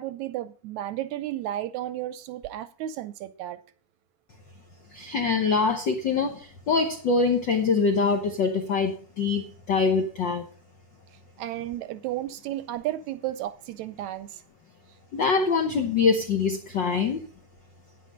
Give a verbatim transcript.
would be the mandatory light on your suit after sunset dark. And last six, you know, no exploring trenches without a certified deep diver tag. And don't steal other people's oxygen tanks. That one should be a serious crime.